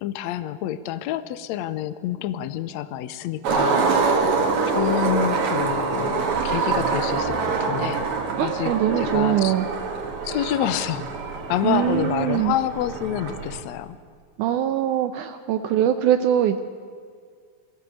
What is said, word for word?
좀 다양하고 일단 필라테스라는 공통 관심사가 있으니까 좋은 그 계기가 될 수 있을 것 같은데 어 아직 너무 제가 수 좋아요. 수줍어서 아무하고도 말을 음. 하 보지는 못했어요. 어. 어 그래요? 그래도 이